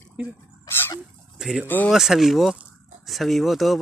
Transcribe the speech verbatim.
Pero, oh, se avivó. Se avivó todo.